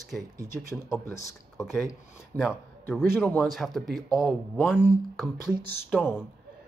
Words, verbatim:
okay, Egyptian obelisk, okay? Now, the original ones have to be all one complete stone